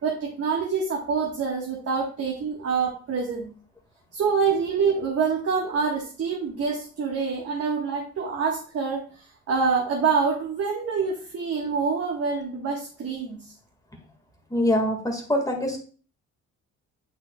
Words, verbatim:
but technology supports us without taking our presence. So I really welcome our esteemed guest today, and I would like to ask her uh, about when do you feel overwhelmed by screens? Yeah, first of all, thank you